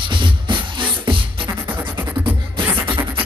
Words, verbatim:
(no speech)